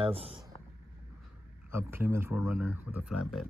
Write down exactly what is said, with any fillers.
have a Plymouth Roadrunner with a flatbed.